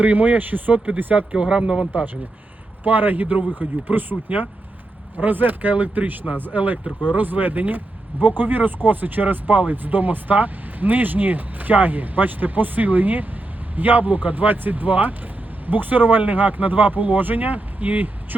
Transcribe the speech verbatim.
Отримує шістсот п'ятдесят кілограмів навантаження. Пара гідровиходів присутня. Розетка електрична з електрикою розведені. Бокові розкоси через палець до моста. Нижні тяги, бачите, посилені. Яблука двадцять два. Буксирувальний гак на два положення. І